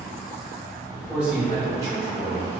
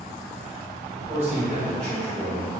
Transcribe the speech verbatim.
Or is he a bit of a church boy?